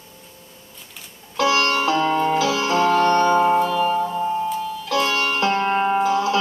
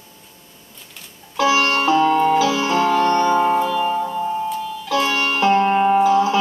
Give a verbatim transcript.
(no speech)